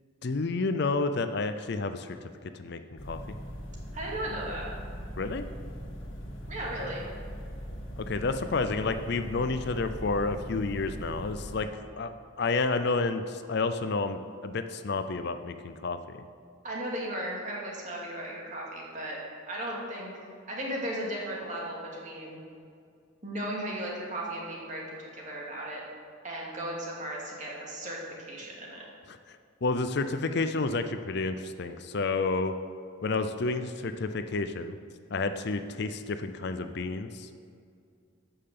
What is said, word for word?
Do you know that I actually have a certificate in making coffee? I did not know that. Really? Yeah, really. Okay, that's surprising. Like, we've known each other for a few years now. It's like, uh, I am, I know, and I also know I'm a bit snobby about making coffee. I know that you are incredibly snobby about your coffee, but I don't think I think that there's a different level between knowing how you like your coffee and being very particular about it and going so far as to get a certification in it. Well, the certification was actually pretty interesting. So, when I was doing the certification, I had to taste different kinds of beans.